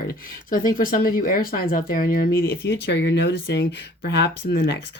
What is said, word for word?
So I think for some of you air signs out there in your immediate future, you're noticing perhaps in the next